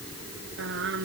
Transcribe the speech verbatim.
Um,